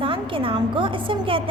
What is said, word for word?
स्थान के नाम को इसम कहते हैं।